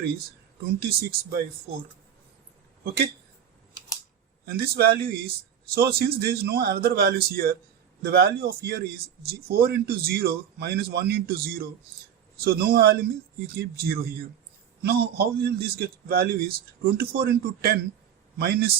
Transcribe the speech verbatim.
is twenty-six by four. Okay, and this value is, so since there is no other values here, the value of here is four into zero minus one into zero. So no value means you keep zero here. Now how will this get value is twenty-four into ten minus